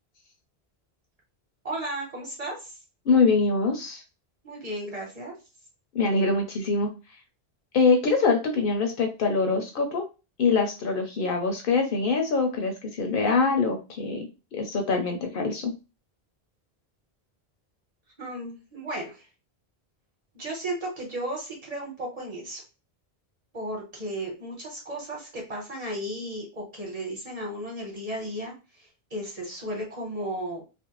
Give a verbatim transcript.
Hola, ¿cómo estás? Muy bien, ¿y vos? Muy bien, gracias. Me alegro muchísimo. Eh, quiero saber tu opinión respecto al horóscopo y la astrología. ¿Vos crees en eso? ¿O crees que sí es real o que es totalmente falso? Am, bueno, yo siento que yo sí creo un poco en eso, porque muchas cosas que pasan ahí o que le dicen a uno en el día a día, este, suele como